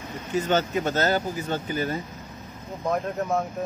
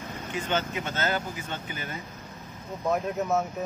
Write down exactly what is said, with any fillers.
किस बात के बताया आपको, किस बात के ले रहे हैं? वो बॉर्डर के मांगते हैं।